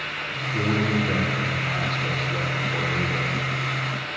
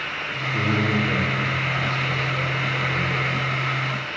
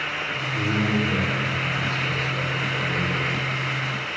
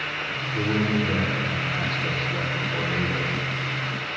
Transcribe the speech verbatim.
Two aspects that are important.